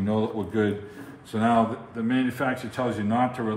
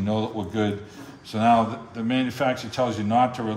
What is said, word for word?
know that we're good. So now the, the manufacturer tells you not to